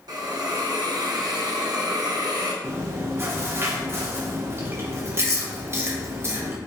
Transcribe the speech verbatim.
(no speech)